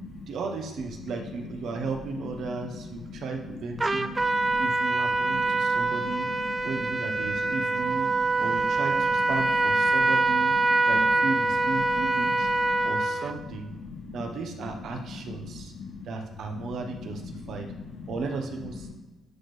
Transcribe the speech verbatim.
The all these things like you, you are helping others, you try preventing evil happening to somebody when you know that there is evil, or you try to stand for somebody that you feel is being bullied or something. Now these are actions that are morally justified, or let us even